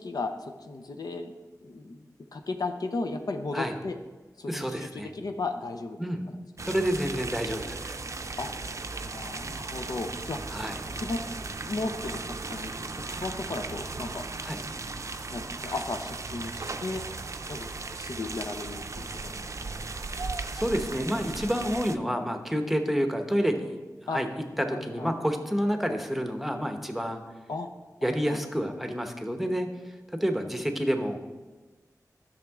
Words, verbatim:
気がそっちにずれかけたけど、やっぱり戻っはい。て、そっちそうに集中できですね。れば大丈夫っうん。ていう感じですか？それで全然大丈夫なんです。あ、なるほど。じゃあ、はい。スマホって使ってます？スマホとかだと、なんか、はい。なんていうんですか、朝出勤して、なんかすぐやられるっていうことなんですか？そうですね。まあ、一番多いのは、まあ、休憩というか、トイレに、はい、あ、行った時に、まあ、はい。個室の中でするのが、まあ、一番あ、やりやすくはありますけど、でね、例えば自席でも